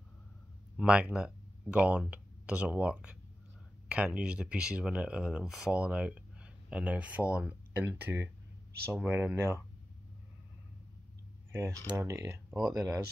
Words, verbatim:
Magnet gone, doesn't work. Can't use the pieces when it uh, them falling out and now falling into somewhere in there. Okay, now I need to, oh there it is.